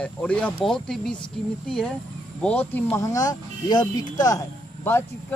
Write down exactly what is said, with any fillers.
और यह बहुत ही बीज कीमती है, बहुत ही महंगा यह बिकता है। बातचीत